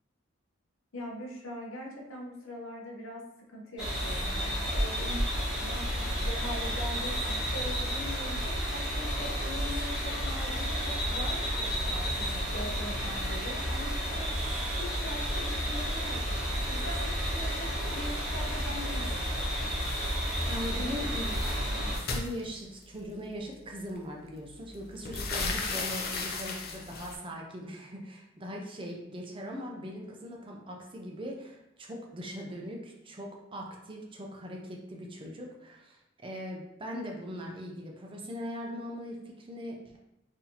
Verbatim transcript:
Ya Büşra, gerçekten bu sıralarda biraz sıkıntı yaşıyorum. Böyle insan bir hale geldiği için söylediğim için çok saçma şey, önümüzde hali çok var aslında gördüğümden beri. Ama işte hiç başka bir çözüm yok. Güzel bir çözüm yok. Yani benim senin yaşıt, çocuğuna yaşıt kızım var biliyorsun. Şimdi kız çocukları bir böyle bir daha sakin, daha şey geçer ama benim kızım da tam aksi gibi çok dışa dönük, çok aktif, çok hareketli bir çocuk. Ee, ben de bununla ilgili profesyonel yardım alma fikrini